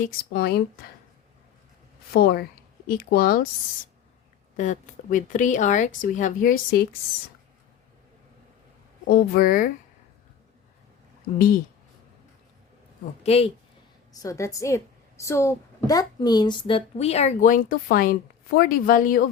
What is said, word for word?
six point four equals that with three arcs we have here six over B. Okay, so that's it. So that means that we are going to find for the value of